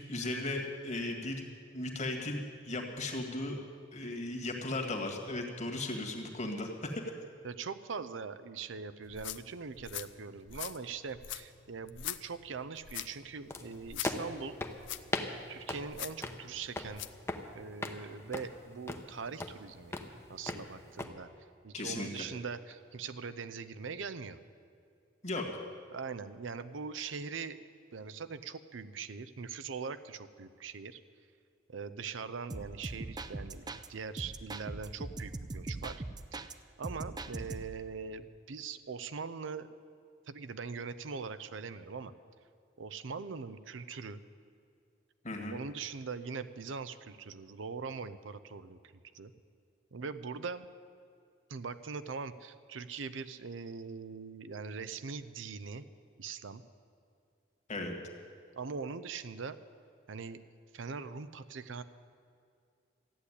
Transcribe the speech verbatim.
üzerine e, bir müteahhitin yapmış olduğu e, yapılar da var. Evet, doğru söylüyorsun bu konuda. Ya çok fazla şey yapıyoruz, yani bütün ülkede yapıyoruz bunu, ama işte e, bu çok yanlış bir şey. Çünkü e, İstanbul Türkiye'nin en çok turist çeken e, ve bu tarih turizmi aslında baktığında. Kesinlikle. Onun dışında kimse buraya denize girmeye gelmiyor. Yok. Aynen, yani bu şehri, yani zaten çok büyük bir şehir, nüfus olarak da çok büyük bir şehir. Ee, dışarıdan, yani şehir içi, yani diğer illerden çok büyük bir göç var. Ama ee, biz Osmanlı, tabii ki de ben yönetim olarak söylemiyorum ama Osmanlı'nın kültürü, hı hı. onun dışında yine Bizans kültürü, Doğu Roma İmparatorluğu kültürü ve burada baktığında tamam Türkiye bir ee, yani resmi dini İslam. Evet. Ama onun dışında hani Fener Rum Patrikhanesi